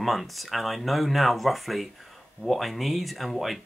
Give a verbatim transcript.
months, and I know now roughly what I need and what I